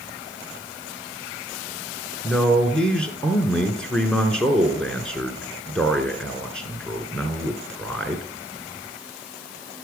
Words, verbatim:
"No, he's only three months old," answered Darya Alexandrovna with pride.